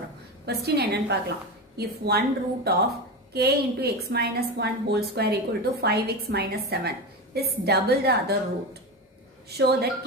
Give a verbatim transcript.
Question என்னன்னு பார்க்கலாம். If one root of k into x minus one whole square equal to five x minus seven is double the other root, show that